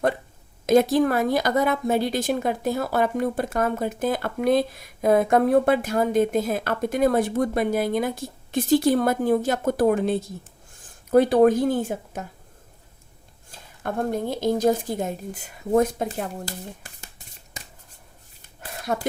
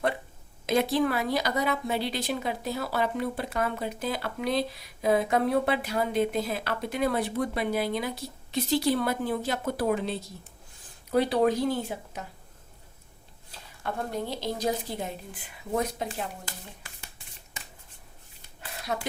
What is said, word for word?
और यकीन मानिए अगर आप मेडिटेशन करते हैं और अपने ऊपर काम करते हैं, अपने कमियों पर ध्यान देते हैं, आप इतने मजबूत बन जाएंगे ना कि किसी की हिम्मत नहीं होगी आपको तोड़ने की, कोई तोड़ ही नहीं सकता। अब हम लेंगे एंजल्स की गाइडेंस, वो इस पर क्या बोलेंगे। आप